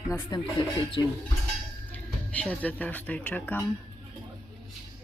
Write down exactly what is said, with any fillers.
następny tydzień. Siedzę teraz tutaj, czekam.